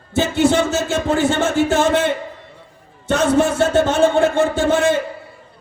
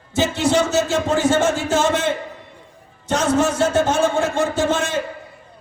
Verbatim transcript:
যে কৃষকদেরকে পরিষেবা দিতে হবে, চাষবাস যাতে ভালো করে করতে পারে,